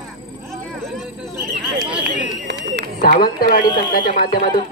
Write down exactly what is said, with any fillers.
सावंतवाडी संघाच्या माध्यमातून